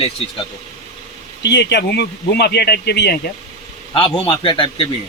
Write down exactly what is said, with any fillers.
इस चीज का तो ये क्या भूमि भूमाफिया टाइप के भी हैं क्या? हाँ, भूमाफिया टाइप के भी हैं।